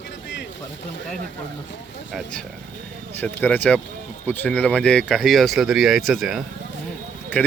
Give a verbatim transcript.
अच्छा, शेतकऱ्याच्या पुचणीला म्हणजे काही असलं तरी यायचंच आहे.